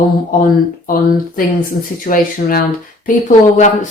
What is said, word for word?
on on things and situation around people who haven't